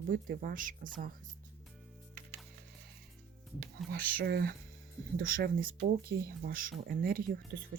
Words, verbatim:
робити ваш захист, ваш душевний спокій, вашу енергію хтось хоче